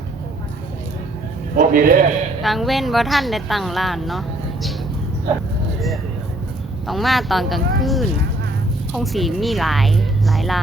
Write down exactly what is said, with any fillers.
โอเคเด้กลางเว้นบ่ท่านได้ตั้งร้านเนาะต้องมาตอนกลางคืนคงสีมีหลายหลายร้าน